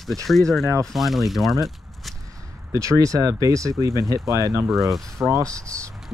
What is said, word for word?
The trees are now finally dormant. The trees have basically been hit by a number of frosts,